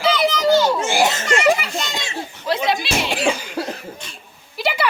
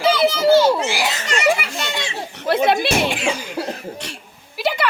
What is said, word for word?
ওই সামনে এটা কা